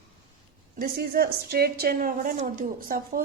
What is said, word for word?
This is a straight chain ಒಳಗಡೆ ನೋಡ್ತೀವಿ. Suppose